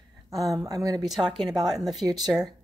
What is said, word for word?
um, I'm going to be talking about in the future.